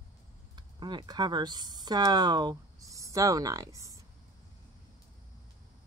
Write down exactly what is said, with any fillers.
And it covers so, so nice.